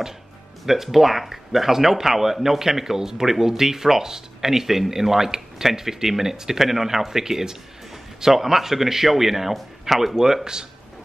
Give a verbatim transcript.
that's black, that has no power, no chemicals, but it will defrost anything in like ten to fifteen minutes, depending on how thick it is. So I'm actually going to show you now how it works.